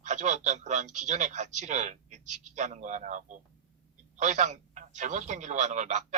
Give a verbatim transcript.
가져왔던 그런 기존의 가치를 지키자는 거야 나하고 더 이상 잘못된 길로 가는 걸 막자.